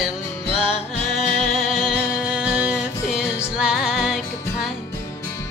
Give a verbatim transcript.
And life is like a pipe